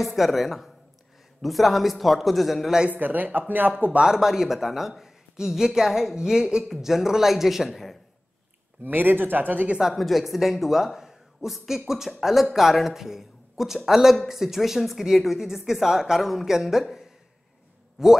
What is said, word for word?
कर रहे हैं ना, दूसरा हम इस थॉट को जो जनरलाइज कर रहे हैं, अपने आप को बार बार ये बताना कि ये क्या है, ये एक जनरलाइजेशन है। मेरे जो चाचा जी के साथ में जो एक्सीडेंट हुआ उसके कुछ अलग कारण थे, कुछ अलग सिचुएशंस क्रिएट हुई थी जिसके कारण उनके अंदर वो